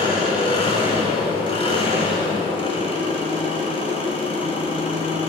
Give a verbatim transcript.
(no speech)